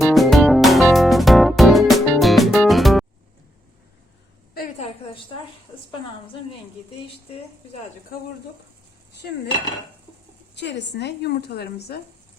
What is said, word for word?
Evet arkadaşlar, ıspanağımızın rengi değişti. Güzelce kavurduk. Şimdi içerisine yumurtalarımızı